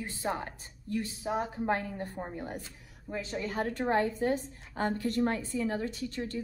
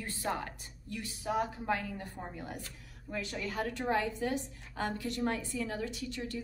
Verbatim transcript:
You saw it. You saw combining the formulas. I'm going to show you how to derive this um, because you might see another teacher do